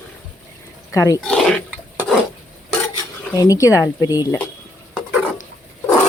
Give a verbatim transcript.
കറി. എനിക്ക് താല്പര്യമില്ല.